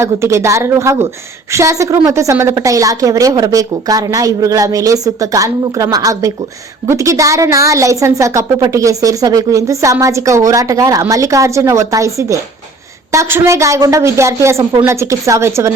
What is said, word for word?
ಗುತ್ತಿಗೆದಾರರು ಹಾಗೂ ಶಾಸಕರು ಮತ್ತು ಸಂಬಂಧಪಟ್ಟ ಇಲಾಖೆಯವರೇ ಹೊರಬೇಕು. ಕಾರಣ ಇವರುಗಳ ಮೇಲೆ ಸೂಕ್ತ ಕಾನೂನು ಕ್ರಮ ಆಗಬೇಕು. ಗುತ್ತಿಗೆದಾರನ ಲೈಸೆನ್ಸ್ ಕಪ್ಪುಪಟ್ಟಿಗೆ ಸೇರಿಸಬೇಕು ಎಂದು ಸಾಮಾಜಿಕ ಹೋರಾಟಗಾರ ಮಲ್ಲಿಕಾರ್ಜುನ ಒತ್ತಾಯಿಸಿದೆ. ತಕ್ಷಣವೇ ಗಾಯಗೊಂಡ ವಿದ್ಯಾರ್ಥಿಯ ಸಂಪೂರ್ಣ ಚಿಕಿತ್ಸಾ ವೆಚ್ಚವನ್ನು